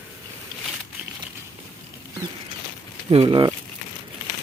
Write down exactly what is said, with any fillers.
এগুলো